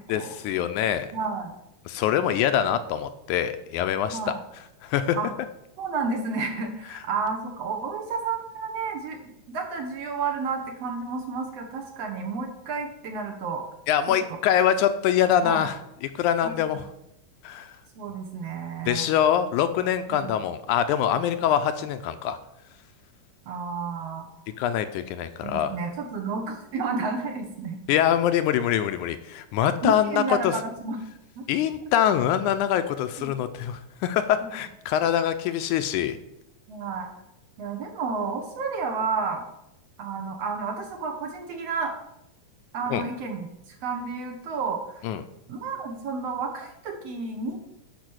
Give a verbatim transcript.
ですよね。はい。それも嫌だなと思ってやめました。はい。あ、そうなんですね。ああ、そっか。お、お医者さんがね、じゅ、だったら需要あるなって感じもしますけど、確かにもう一回ってなると、いや、もう一ちょっと、回はちょっと嫌だな。はい。いくらなんでも。確かに。そうですでしね。ょ？ ろく 年間だもん。あ、でもアメリカははちねんかんかんか。あ行かないといけないかあ、ですら。ね。ちょっとろくでは長いですね。いや、無理無理無理無理無理。またあんなになることす、形も。インターンあんな長いことするのって体が厳しいし。はい。いや、でも、オーストラリアは、あの、あの、私のこれ個人的な、あの、意うん、見、主観で言うと、うん、まあ、その、若い時に、